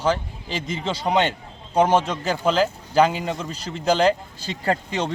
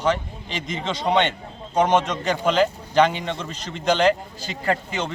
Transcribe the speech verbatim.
হয়। এই দীর্ঘ সময়ের কর্মযজ্ঞের ফলে জাহাঙ্গীরনগর বিশ্ববিদ্যালয়ে শিক্ষার্থী